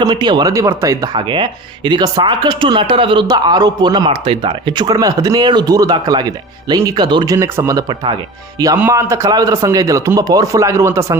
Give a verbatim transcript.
ಕಮಿಟಿಯ ವರದಿ ಬರ್ತಾ ಇದ್ದ ಹಾಗೆ ಇದೀಗ ಸಾಕಷ್ಟು ನಟರ ವಿರುದ್ಧ ಆರೋಪವನ್ನು ಮಾಡ್ತಾ ಇದ್ದಾರೆ. ಹೆಚ್ಚು ಕಡಿಮೆ ಹದಿನೇಳು ದೂರು ದಾಖಲಾಗಿದೆ ಲೈಂಗಿಕ ದೌರ್ಜನ್ಯಕ್ಕೆ ಸಂಬಂಧಪಟ್ಟ ಹಾಗೆ. ಈ ಅಮ್ಮ ಅಂತ ಕಲಾವಿದರ ಸಂಘ ಇದೆಯಲ್ಲ, ತುಂಬಾ ಪವರ್ಫುಲ್ ಆಗಿರುವಂತಹ ಸಂಘ.